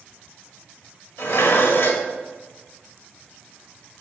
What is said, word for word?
(no speech)